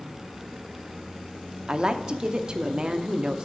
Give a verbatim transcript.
I like to give it to a man who knows